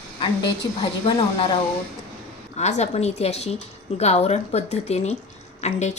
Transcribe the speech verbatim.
अंड्याची भाजी बनवणार आहोत. आज आपण इथे अशी गावरान पद्धतीने अंड्याची